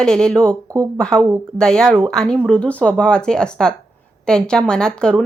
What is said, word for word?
लोक खूप भावुक, दयाळू आणि मृदू स्वभावाचे असतात. त्यांच्या मनात करुणा